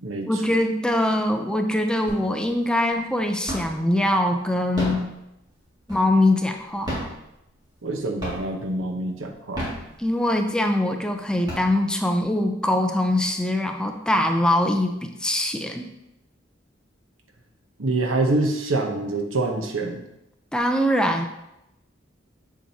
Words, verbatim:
我没错。觉得，我觉得我应该会想要跟猫咪讲话，为什么要跟猫咪讲话？因为这样我就可以当宠物沟通师，然后大捞一笔钱。你还是想着赚钱？当然，